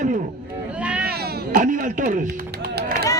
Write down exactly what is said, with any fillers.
Aníbal Torres.